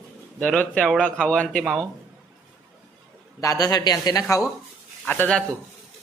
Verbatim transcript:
दररोजचा एवढा खाऊ आणते माऊ. दादासाठी आणते ना खाऊ. आता जा तू.